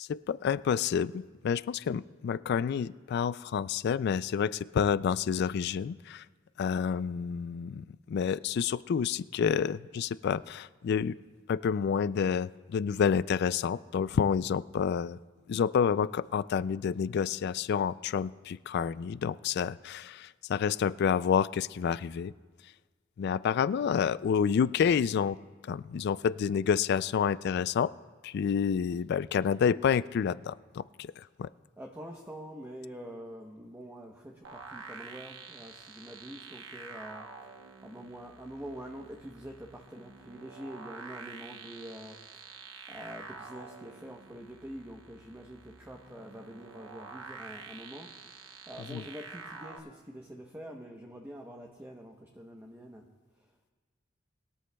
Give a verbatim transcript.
C'est pas impossible, mais je pense que McCartney parle français, mais c'est vrai que c'est pas dans ses origines. Euh, mais c'est surtout aussi que, je sais pas, il y a eu un peu moins de, de nouvelles intéressantes. Dans le fond, ils ont pas, ils ont pas vraiment co- entamé de négociations entre Trump et Carney, donc ça, ça reste un peu à voir qu'est-ce qui va arriver. Mais apparemment, euh, au U K, ils ont, comme, ils ont fait des négociations intéressantes, puis ben, le Canada est pas inclus là-dedans. Donc, euh, ouais. Euh, pour l'instant, mais euh, bon, euh, vous faites toujours partie du Commonwealth, euh, si je m'abuse, donc euh, à un moment, un moment ou un autre, et puis vous êtes partenaire privilégié, il y a énormément de, euh, euh, de business qui est fait entre les deux pays, donc euh, j'imagine que Trump euh, va venir euh, vers vous à un, un moment. Euh, bon, j'ai ma petite idée sur ce qu'il essaie de faire, mais j'aimerais bien avoir la tienne avant que je te donne la mienne.